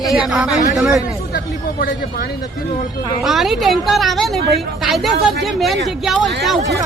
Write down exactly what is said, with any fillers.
પાણી ટેન્કર આવે ને ભાઈ, કાયદેસર જે મેન જગ્યા હોય ત્યાં